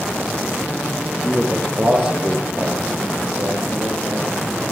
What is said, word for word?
He was a philosopher.